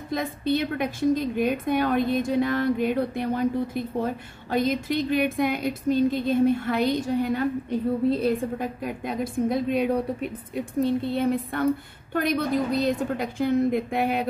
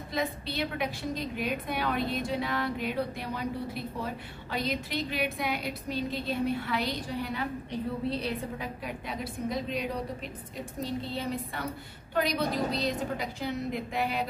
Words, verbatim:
Plus P A protection के grades हैं और ये जो ना ग्रेड होते हैं वन टू थ्री फोर और ये थ्री ग्रेड्स हैं। इट्स मीन कि ये हमें हाई जो है ना यूवी ए से प्रोटेक्ट करता है। अगर सिंगल ग्रेड हो तो फिर इट्स मीन कि ये हमें सम थोड़ी बहुत यूवी ए से प्रोटेक्शन देता है।